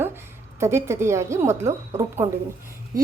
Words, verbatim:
ತದಿ ತದಿಯಾಗಿ ಮೊದಲು ರುಬ್ಕೊಂಡಿದ್ದೀನಿ.